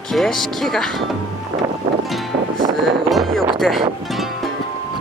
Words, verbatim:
景色がすごい良くて